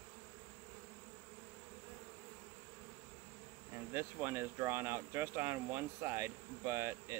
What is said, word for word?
And this one is drawn out just on one side, but it